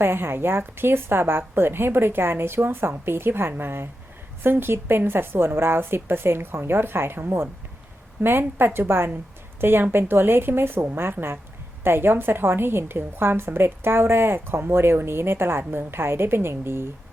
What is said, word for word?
ไปหายากที่ Starbucks เปิดให้บริการในช่วงสองปีที่ผ่านมาซึ่งคิดเป็นสัดส่วนราว สิบเปอร์เซ็นต์ ของยอดขายทั้งหมดแม้ปัจจุบันจะยังเป็นตัวเลขที่ไม่สูงมากนักแต่ย่อมสะท้อนให้เห็นถึงความสำเร็จก้าวแรกของโมเดลนี้ในตลาดเมืองไทยได้เป็นอย่างดี